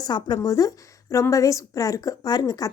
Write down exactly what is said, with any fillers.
சாப்பிடும்போது ரொம்பவே சூப்பராக இருக்குது பாருங்கள்.